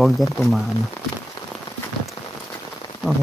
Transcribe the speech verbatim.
Huwag dyan tumama. Okay.